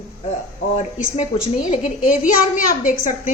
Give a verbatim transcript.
और इसमें कुछ नहीं है। लेकिन एवीआर में आप देख सकते हैं